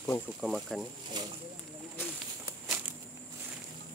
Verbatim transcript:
pun suka makan.